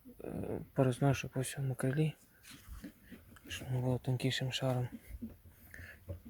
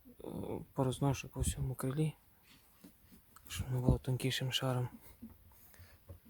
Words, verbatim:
порозноші по всьому крилі, щоб не було тонкішим шаром.